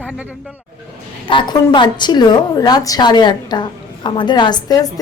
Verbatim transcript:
এখন বাজছিল রাত সাড়ে আটটা। আমাদের আস্তে আস্তে